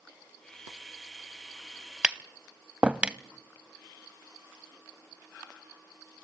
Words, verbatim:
(no speech)